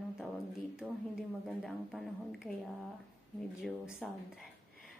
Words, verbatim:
Anong tawag dito? Hindi maganda ang panahon kaya medyo sad.